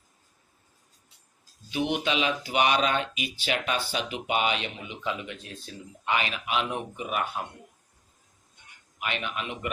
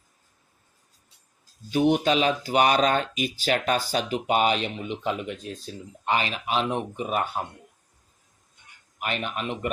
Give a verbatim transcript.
దూతల ద్వారా ఇచ్చట సదుపాయములు కలుగజేసింది. ఆయన అనుగ్రహం ఆయన అనుగ్రహం